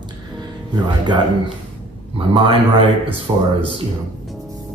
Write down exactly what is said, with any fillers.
You know, I've gotten my mind right as far as, you know,